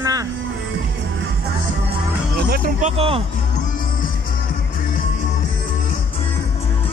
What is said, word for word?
Les muestro un poco.